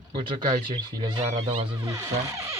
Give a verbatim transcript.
Poczekajcie chwilę, zaraz do was wrócę.